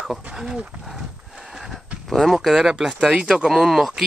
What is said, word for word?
Podemos quedar aplastaditos como un mosquito.